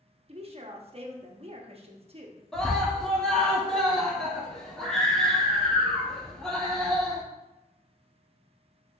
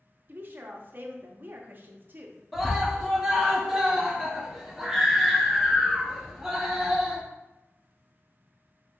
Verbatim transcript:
To be sure, I'll stay with them. We are Christians too. Astronauta!